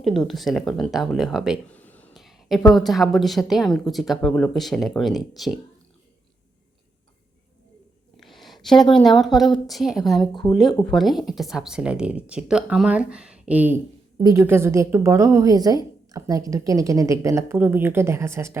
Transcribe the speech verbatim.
একটু দ্রুত সেলাই করবেন, তাহলে হবে। এরপর হচ্ছে হাফ বডির সাথে আমি কুচি কাপড়গুলোকে সেলাই করে নিচ্ছি। সেলাই করে নেওয়ার পরে হচ্ছে এখন আমি খুলে উপরে একটা সাপ সেলাই দিয়ে দিচ্ছি। তো আমার এই ভিডিওটা যদি একটু বড় হয়ে যায় আপনারা কিন্তু টেনে টেনে দেখবেন না, পুরো ভিডিওটা দেখার চেষ্টা